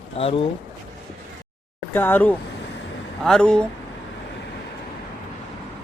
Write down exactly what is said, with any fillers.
आरू आरू आरू